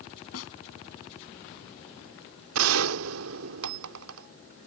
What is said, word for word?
(no speech)